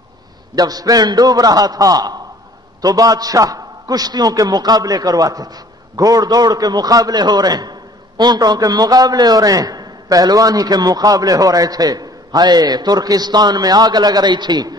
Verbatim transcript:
जब स्पेन डूब रहा था तो बादशाह कुश्तियों के मुकाबले करवाते थे, घोड़ दौड़ के मुकाबले हो रहे हैं, ऊंटों के मुकाबले हो रहे हैं, पहलवानी के मुकाबले हो रहे थे। हाय, तुर्किस्तान में आग लग रही थी।